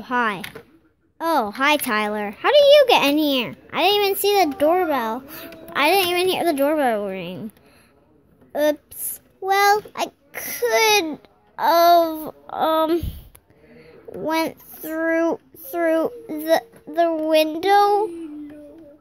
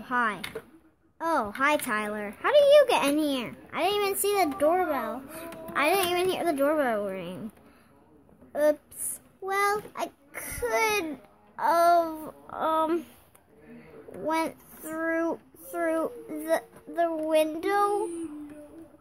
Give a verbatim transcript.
Hi. Oh, hi, Tyler. How did you get in here? I didn't even see the doorbell. I didn't even hear the doorbell ring. Oops. Well, I could have um went through through the the window.